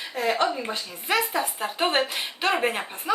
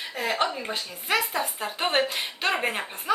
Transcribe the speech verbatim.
Od nich właśnie zestaw startowy do robienia paznokci.